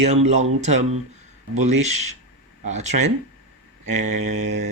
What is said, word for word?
long-term bullish uh, trend, and